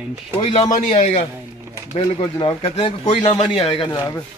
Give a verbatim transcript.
कोई लामा नहीं आएगा। बिल्कुल जनाब, कहते हैं कोई लामा नहीं आएगा जनाब।